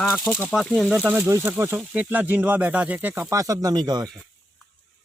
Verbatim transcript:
આ આખો કપાસની અંદર તમે જોઈ શકો છો કેટલા જીંડવા બેઠા છે કે કપાસ જ નમી ગયો છે।